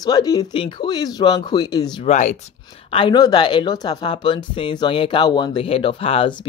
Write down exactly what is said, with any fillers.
What do you think? Who is wrong? Who is right? I know that a lot have happened since Onyeka won the head of house.